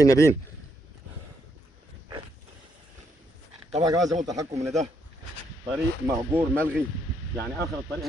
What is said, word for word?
نبيل. طبعا يا جماعه زي ما قلت لحضراتكم ان ده طريق مهجور ملغي، يعني اخر الطريق